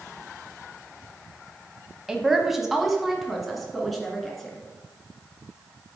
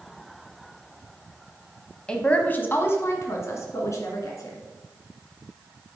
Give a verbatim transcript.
A bird which is always flying towards us, but which never gets here.